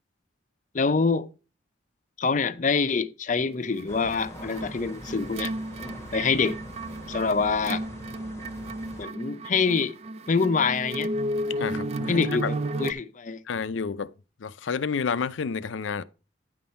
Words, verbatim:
แล้วเขาเนี่ยได้ใช้มือถือหรือว่าอะไรต่างๆที่เป็นสื่อพวกเนี้ยไปให้เด็กสำหรับว่าเหมือนให้ไม่วุ่นวายอะไรเงี้ยอ่าครับให้เด็กอยู่กับให้แบบมือถือไปอ่าอยู่กับเขาจะได้มีเวลามากขึ้นในการทำงาน